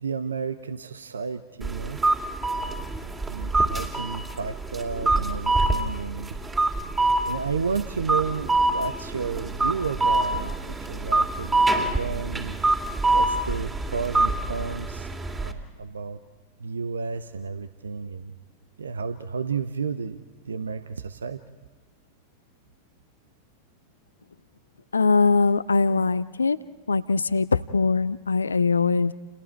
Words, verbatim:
the American society. I want to know what's your view about what's the pros and cons about the U S and everything, and yeah, how how do you view the, the American society? Um, I like it. Like I said before, I, I always